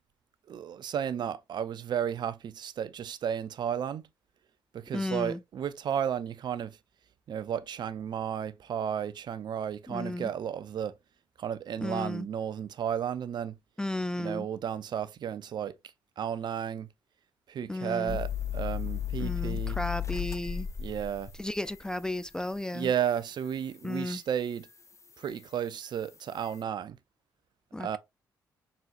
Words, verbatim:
saying that, I was very happy to stay just stay in Thailand, because mm. like with Thailand, you kind of, you know, like Chiang Mai, Pai, Chiang Rai, you kind mm. of get a lot of the kind of inland mm. northern Thailand, and then mm. you know, all down south you go into like Ao Nang, Phuket, mm. um, Phi Phi, mm. Krabi. Yeah. Did you get to Krabi as well? Yeah. Yeah. So we mm. we stayed pretty close to to Ao Nang. Right. Uh,